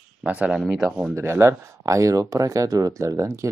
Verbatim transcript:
Masalan, mitoxondriyalar aerob prokaryotlardan keladi.